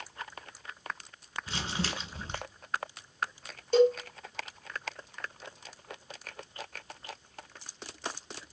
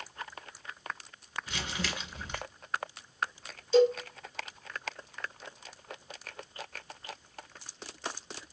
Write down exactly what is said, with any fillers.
(no speech)